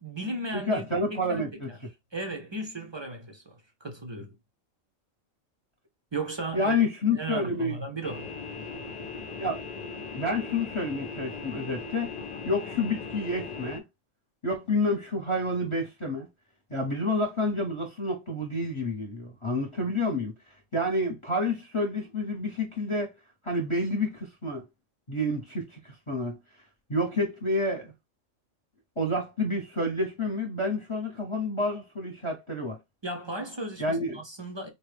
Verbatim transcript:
bilinmeyen bir parametresi. Evet, bir sürü parametresi var. Katılıyorum. Yoksa yani şunu söylemeyi bir o. Ya ben şunu söylemek çalıştım özetle. Yok şu bitkiyi ekme. Yok bilmem şu hayvanı besleme. Ya bizim odaklanacağımız asıl nokta bu değil gibi geliyor. Anlatabiliyor muyum? Yani Paris Sözleşmesi bir şekilde hani belli bir kısmı, diyelim çiftçi kısmını yok etmeye odaklı bir sözleşme mi? Ben şu anda kafamda bazı soru işaretleri var. Ya Paris Sözleşmesi yani, aslında